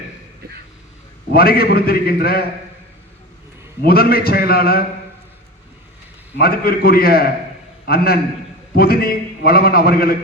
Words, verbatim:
வருகை புரிந்திருக்கின்ற முதன்மை செயலாளர் மதிப்பிற்குரிய அண்ணன் பொதினி வளவன் அவர்களுக்கு